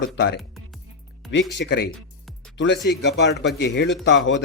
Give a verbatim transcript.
ವೀಕ್ಷಕರೇ, ತುಳಸಿ ಗಬ್ಬಾರ್ಡ್ ಬಗ್ಗೆ ಹೇಳುತ್ತಾ ಹೋದರೆ